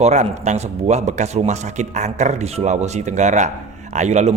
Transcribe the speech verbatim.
koran tentang sebuah bekas rumah sakit angker di Sulawesi Tenggara. Ayu lalu